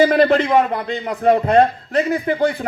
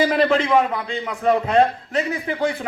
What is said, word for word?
मैंने बड़ी बार वहाँ पे मसला उठाया, लेकिन इस पे कोई